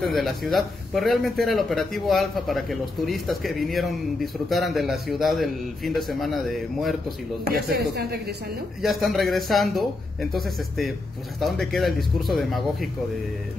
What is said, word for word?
de la ciudad, pues realmente era el operativo Alfa para que los turistas que vinieron disfrutaran de la ciudad el fin de semana de Muertos y los días. ¿Ya se están regresando? Ya están regresando, entonces este, pues hasta dónde queda el discurso demagógico de